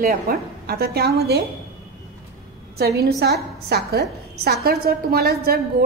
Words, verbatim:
आपण आता त्यामध्ये चवीनुसार साखर साखर जर तुम्हाला जर गोड